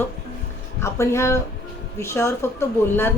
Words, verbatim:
आपण ह्या विषयावर फक्त बोलणार